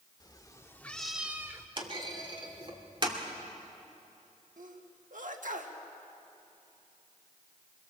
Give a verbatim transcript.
(no speech)